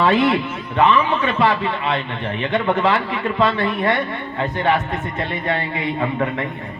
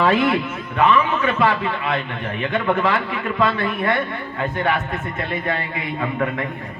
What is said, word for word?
आई, राम कृपा बिन आए न जाए। अगर भगवान की कृपा नहीं है, ऐसे रास्ते से चले जाएंगे, अंदर नहीं है।